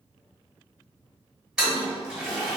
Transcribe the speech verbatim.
(no speech)